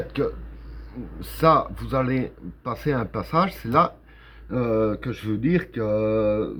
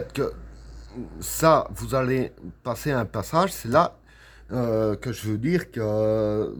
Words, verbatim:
que ça, vous allez passer un passage, c'est là euh, que je veux dire que